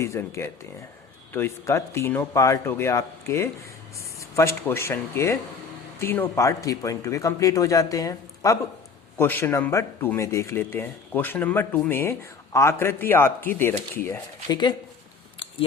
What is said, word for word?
Reason कहते हैं। तो इसका तीनों पार्ट हो गए आपके फर्स्ट क्वेश्चन के, तीनों पार्ट थ्री पॉइंट टू के कंप्लीट हो जाते हैं। अब क्वेश्चन नंबर टू में देख लेते हैं। क्वेश्चन नंबर टू में आकृति आपकी दे रखी है, ठीक है।